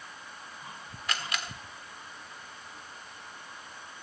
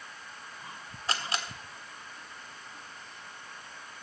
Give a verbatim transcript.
(no speech)